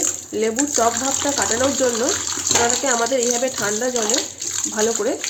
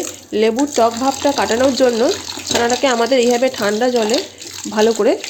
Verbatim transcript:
লেবুর টক ভাবটা কাটানোর জন্য ছানাটাকে আমাদের এইভাবে ঠান্ডা জলে ভালো করে